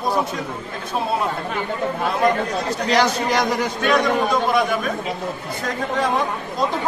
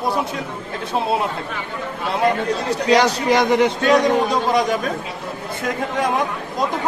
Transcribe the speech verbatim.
পচনশীল একটা সম্ভাবনা থাকে। আমার পেঁয়াজ পেঁয়াজের পেঁয়াজের মধ্যেও করা যাবে, সেক্ষেত্রে আমার কত